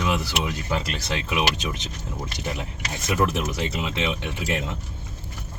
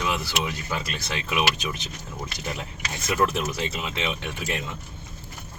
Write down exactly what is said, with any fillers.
അത് സുവോളജി പാർക്കിൽ സൈക്കിൾ ഓടിച്ച് ഓടിച്ച് ഓടിച്ചിട്ടല്ലേ ആക്സിഡൻറ്റ് കൊടുത്തേ ഉള്ളൂ. സൈക്കിൾ മറ്റേ ഇലക്ട്രിക് ആയിരുന്നു.